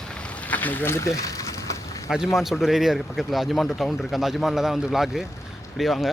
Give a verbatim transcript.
இன்றைக்கி வந்துட்டு அஜ்மான் சொல்லிட்டு ஒரு ஏரியா இருக்குது பக்கத்தில், அஜ்மான் டவுன் இருக்குது, அந்த அஜ்மானில் தான் வந்து விலாகு. இப்படி வாங்க.